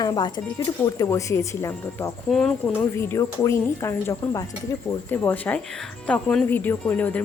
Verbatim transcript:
বাচ্চাদেরকে একটু পড়তে বসিয়েছিলাম। তো তখন কোনো ভিডিও করিনি, কারণ যখন বাচ্চাদেরকে পড়তে বসায় তখন ভিডিও করলে ওদের